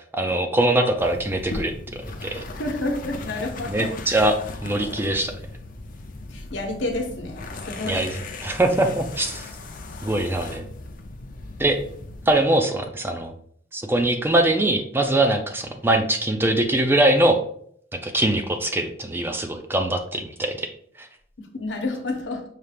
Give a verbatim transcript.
あのこの中から決めてくれって言われてなるほど、めっちゃ乗り気でしたね。やり手ですね。すごいやり手すごいなので、で彼もそうなんです。あのそこに行くまでにまずはなんかその毎日筋トレできるぐらいのなんか筋肉をつけるっていうのを今すごい頑張ってるみたいで。なるほど。